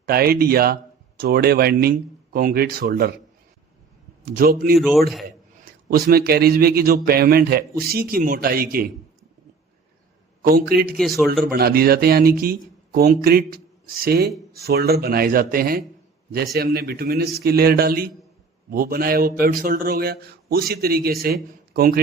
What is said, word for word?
Tide या चौड़े winding concrete shoulder. जो अपनी रोड है उसमें कैरिजवे की जो पेवमेंट है उसी की मोटाई के कंक्रीट के शोल्डर बना दिए जाते हैं, यानी कि कंक्रीट से शोल्डर बनाए जाते हैं। जैसे हमने बिटुमिनस की लेयर डाली, वो बनाया, वो पेव्ड शोल्डर हो गया। उसी तरीके से कंक्रीट